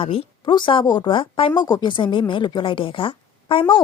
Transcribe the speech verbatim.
ပြီပရုစားဖို့အတွက်ပိုင်မုတ်ကိုပြင်ဆင်ပေးမယ်လို့ပြောလိုက်တဲ့အခါပိုင်မုတ်